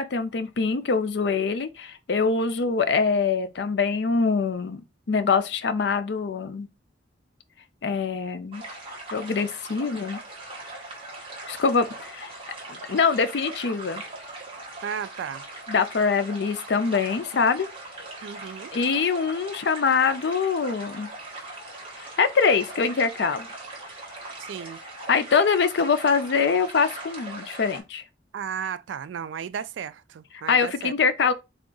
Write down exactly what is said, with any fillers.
tem um tempinho que eu uso ele. Eu uso é, também um negócio chamado é, progressivo. Desculpa. Não, definitiva. Ah, tá. Da Forever Liss também, sabe? Uhum. E um chamado... É três que eu intercalo. Sim. Aí toda vez que eu vou fazer, eu faço com um diferente. Ah, tá. Não, aí dá certo. Aí, aí eu fico certo. intercalando